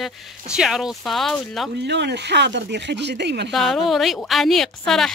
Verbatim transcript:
شي عروسه ولا واللون الحاضر ديال خديجه دائما ضروري وانيق صراحه.